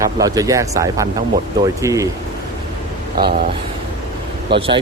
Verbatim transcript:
ครับเราจะแยกสายพันธุ์ทั้งหมดโดยที่เราใช้